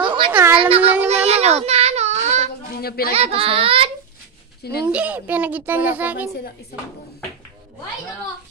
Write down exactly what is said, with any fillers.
Oo nga, alam na ni mama ko. Hindi niya pinagkita sa'yo. Hindi, pinagkita niya sa akin.